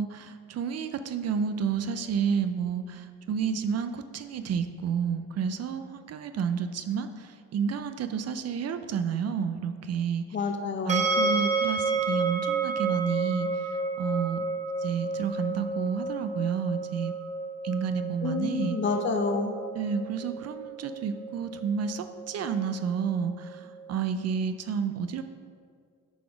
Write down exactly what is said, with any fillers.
종이 같은 경우도 사실 뭐 종이지만 코팅이 돼 있고 그래서 환경에도 안 좋지만 인간한테도 사실 해롭잖아요. 이렇게 맞아요. 마이크로 플라스틱이 엄청나게 많이 어 이제 들어간다고 하더라고요, 이제 인간의 몸 안에. 음 맞아요. 네, 그래서 그런 문제도 있고 정말 썩지 않아서 아 이게 참 어디로